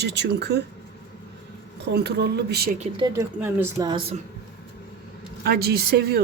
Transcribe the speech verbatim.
Çünkü kontrollü bir şekilde dökmemiz lazım. Acıyı seviyor.